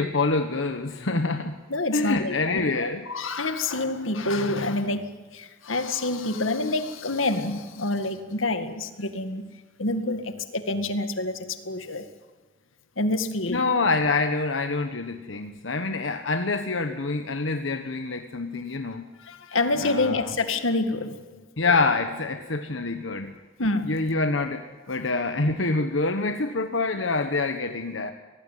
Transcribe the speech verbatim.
Follow girls. No, it's not like that. Anyway, I have seen people, I mean, like, I have seen people, I mean, like, men or like guys getting, you know, good ex- attention as well as exposure in this field. no, I, I don't I don't really think so. I mean, eh, unless you are doing unless they are doing like something, you know, Unless you're doing uh, exceptionally good. yeah, it's exceptionally good. You Hmm. you are not, but uh, if a girl makes a profile, uh, they are getting that.